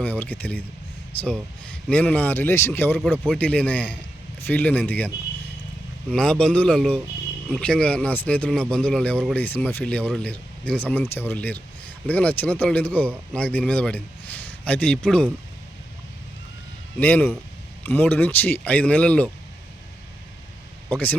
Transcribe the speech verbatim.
ఎవరికి తెలియదు. సో నేను నా రిలేషన్కి ఎవరు కూడా పోటీ లేనే ఫీల్డ్లో నేను దిగాను. నా బంధువులలో ముఖ్యంగా నా స్నేహితులు, నా బంధువులలో ఎవరు కూడా ఈ సినిమా ఫీల్డ్ ఎవరు లేరు, దీనికి సంబంధించి ఎవరు లేరు. అందుకని నా చిన్నతనంలో ఎందుకో నాకు దీని మీద పడింది. అయితే ఇప్పుడు నేను మూడు నుంచి ఐదు నెలల్లో ఒక